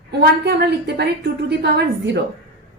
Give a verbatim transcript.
One কে আমরা লিখতে পারি two to the power zero.